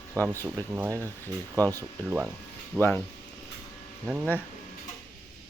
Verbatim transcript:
ความสุขเล็กน้อยก็คือความสุขเป็นหลวงหลวงนั่นนะ